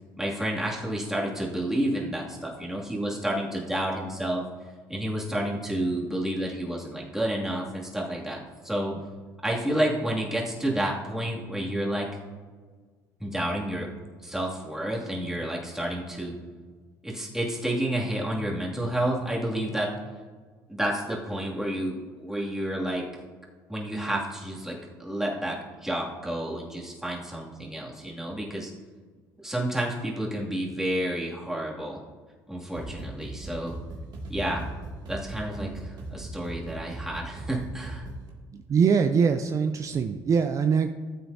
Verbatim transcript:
My friend actually started to believe in that stuff. You know, he was starting to doubt himself, and he was starting to believe that he wasn't like good enough and stuff like that. So I feel like when it gets to that point where you're like doubting your self-worth and you're like starting to it's it's taking a hit on your mental health, I believe that that's the point where you where you're like when you have to just like let that job go and just find something else, you know, because sometimes people can be very horrible, unfortunately. So yeah, that's kind of like a story that I had. Yeah, yeah, so interesting. Yeah, and I